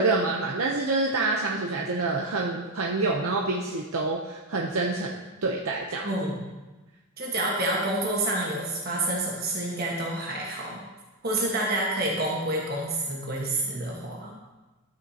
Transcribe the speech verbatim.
个门槛，但是就是大家相处起来真的很朋友，然后彼此都很真诚对待这样。嗯，就只要不要工作上有发生什么事，应该都还好，或是大家可以公归公，私归私的话。